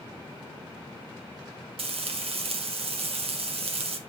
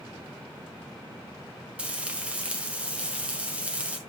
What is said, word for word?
(no speech)